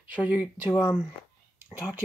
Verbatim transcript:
show you to um talk to you.